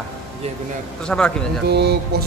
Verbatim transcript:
Iya benar. Terus apa lagi Mas? Untuk